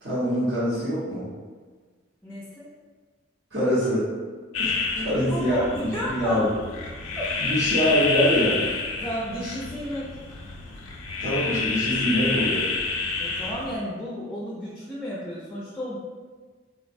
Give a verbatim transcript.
Tamam, bunun karası yok mu? Karası. Karası ya. Ya. Büşra eder ya. Tamam, dişisiyle. Tamam işte, dişisiyle oluyor. E tamam, yani bu onu güçlü mü yapıyor? Sonuçta o